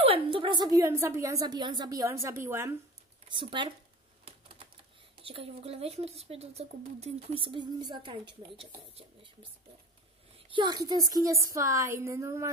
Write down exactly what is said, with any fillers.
Zabiłem! Dobra, zabiłem, zabiłem, zabiłem, zabiłem, zabiłem. Super. Czekajcie, w ogóle weźmy to sobie do tego budynku i sobie z nim zatańczmy. I czekajcie, weźmy sobie. Jaki ten skin jest fajny, normalnie.